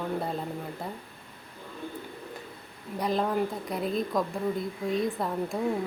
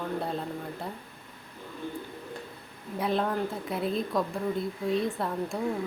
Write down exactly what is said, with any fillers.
ఉండాలన్నమాట. బెల్లం అంతా కరిగి కొబ్బరి ఉడికిపోయి సాంతం